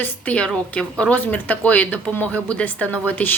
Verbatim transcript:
шести років розмір такої допомоги буде становити